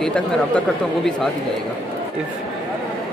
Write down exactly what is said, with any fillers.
ये तक मैं रब्ता करता हूँ, वो भी साथ ही जाएगा। इफ़